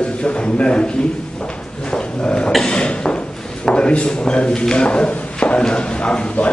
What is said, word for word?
الفقه المالكي أدرسكم هذه المادة. أنا عبد الضعيف